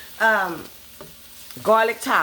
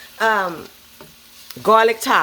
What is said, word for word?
um, garlic top.